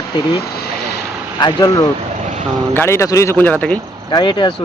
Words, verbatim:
তিরিশ আইজল রোড। গাড়ি এটা চুরি হয়েছে কোন জায়গা থেকে? গাড়ি এটা